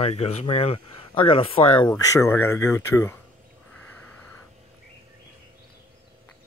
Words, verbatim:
He goes, man, I got a fireworks show I gotta go to.